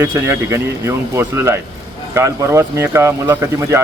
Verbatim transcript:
या ठिकाणी येऊन पोहोचलेला आहे. काल परवाच मी एका मुलाखतीमध्ये